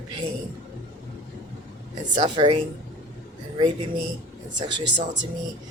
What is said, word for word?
pain and suffering and raping me and sexually assaulting me